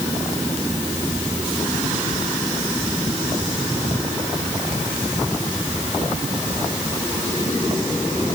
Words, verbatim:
(no speech)